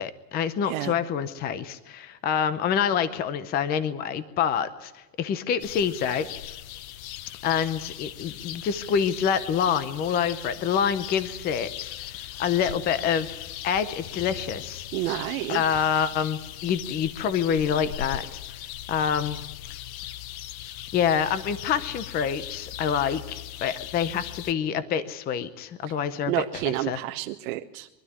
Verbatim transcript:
and it's not yeah. to everyone's taste. Um, I mean, I like it on its own anyway, but if you scoop the seeds out and it, you just squeeze lime all over it, the lime gives it a little bit of edge. It's delicious. Nice. Um, you'd, you'd probably really like that. Um, yeah, I mean, passion fruits I like, but they have to be a bit sweet, otherwise they're a Not bit bitter. Not keen on passion fruit.